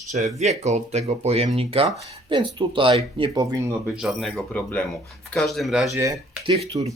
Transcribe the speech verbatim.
jeszcze wieko od tego pojemnika, więc tutaj nie powinno być żadnego problemu. W każdym razie tych tur